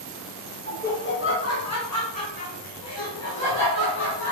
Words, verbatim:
(no speech)